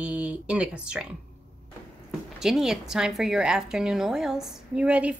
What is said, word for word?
the indica strain. Ginny, it's time for your afternoon oils. You ready